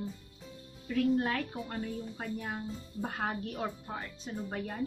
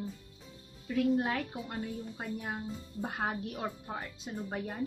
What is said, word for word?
ring light, kung ano yung kanyang bahagi or parts. Ano ba yan?